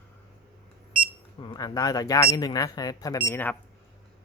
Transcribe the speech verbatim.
อ่านได้แต่ยากนิดนึงนะแพทแบบนี้นะครับ